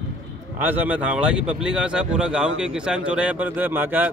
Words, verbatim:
आज हमें थावड़ा की पब्लिक आ पूरा गांव के किसान चौराहे पर माँ का